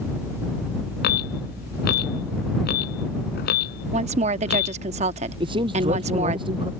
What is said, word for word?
Once more, the judges consulted, and once more,